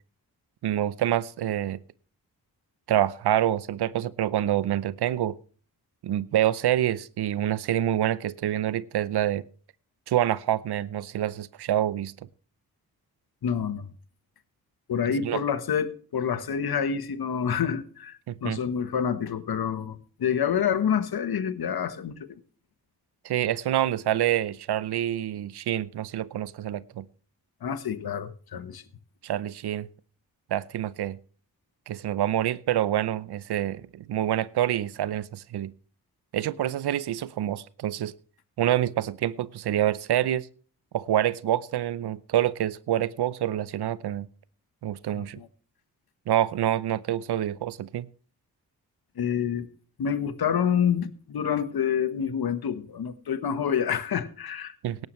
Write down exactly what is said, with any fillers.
Me gusta más eh, trabajar o hacer otra cosa, pero cuando me entretengo, mm, veo series y una serie muy buena que estoy viendo ahorita es la de Two and a Half Men. No sé si la has escuchado o visto. No, no. Por Es ahí, por una... la ser, por las series ahí sí no, no Ujú. soy muy fanático, pero llegué a ver algunas series ya hace mucho tiempo. Sí, es una donde sale Charlie Sheen. No sé si lo conozcas el actor. Ah, sí, claro, Charlie Sheen. Charlie Sheen. Lástima que, que se nos va a morir, pero bueno, ese es muy buen actor y sale en esa serie. De hecho, por esa serie se hizo famoso. Entonces, uno de mis pasatiempos pues, sería ver series o jugar Xbox también. ¿No? Todo lo que es jugar Xbox o relacionado también me gusta mucho. No, no, no te gustan los videojuegos a ti. Eh, me gustaron durante mi juventud, no estoy tan joven ya.